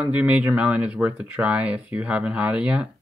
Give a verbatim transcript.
Do Major Melon is worth a try if you haven't had it yet.